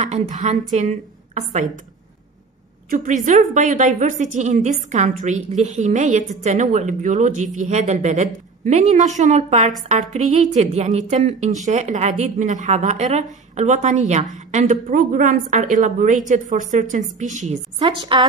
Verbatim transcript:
and hunting الصيد. To preserve biodiversity in this country, لحماية التنوع البيولوجي في هذا البلد, many national parks are created, يعني تم إنشاء العديد من الحظائر الوطنية, and the programs are elaborated for certain species such as